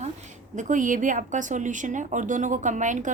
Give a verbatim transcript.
देखो ये भी आपका सॉल्यूशन है और दोनों को कंबाइन कर